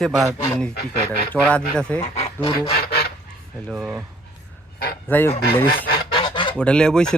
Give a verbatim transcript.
বা মানে কি কয় এটা চড়া দিতেছে দূর হলো যাই হোক ভুলে গেছি ওটা লিয়ে বইছিল